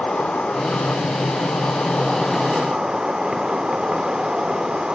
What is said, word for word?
(no speech)